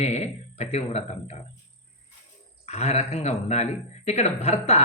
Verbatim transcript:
పతివ్రత అంటారు. ఆ రకంగా ఉండాలి. ఇక్కడ భర్త